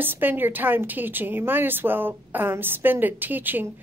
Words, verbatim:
spend your time teaching. You might as well um, spend it teaching